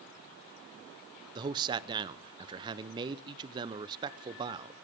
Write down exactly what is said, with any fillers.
The host sat down, after having made each of them a respectful bow,